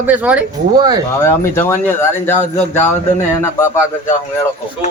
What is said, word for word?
બેસ વાળી હોય હવે અમે જવાની ધારીને જાવ જાવ દે ને એના બાપા આગળ જાવ હું એળો કહું